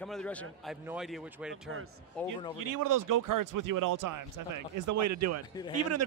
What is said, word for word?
Coming to the dressing room, I have no idea which way to turn over you, and over You again. Need one of those go-karts with you at all times, I think, is the way to do it. Even in the